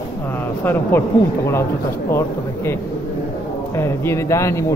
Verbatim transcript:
a fare un po' il punto con l'autotrasporto, perché eh, viene da anni molto